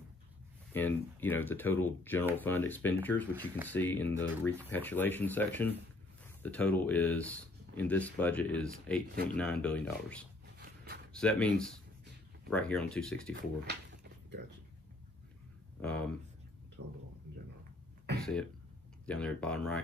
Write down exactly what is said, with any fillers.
and you know the total general fund expenditures, which you can see in the recapitulation section. The total is in this budget is eight point nine billion dollars. So that means right here on two sixty-four. Gotcha. Um, total in general. See it down there at bottom right.